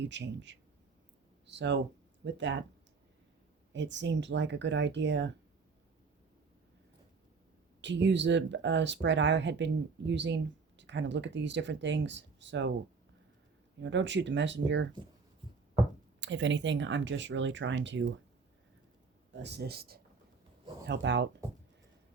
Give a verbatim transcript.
you change. So with that, it seemed like a good idea to use a, a spread I had been using to kind of look at these different things. So, you know, don't shoot the messenger. If anything, I'm just really trying to assist, help out.